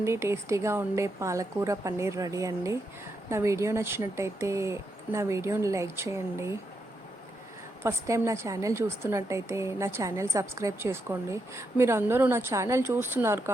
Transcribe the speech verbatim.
అండి టేస్టీగా ఉండే పాలకూర పన్నీర్ రెడీ అండి. నా వీడియో నచ్చినట్టయితే నా వీడియోని లైక్ చేయండి. ఫస్ట్ టైం నా ఛానల్ చూస్తున్నట్టయితే నా ఛానల్ సబ్స్క్రైబ్ చేసుకోండి. మీరు అందరూ నా ఛానల్ చూస్తున్నారు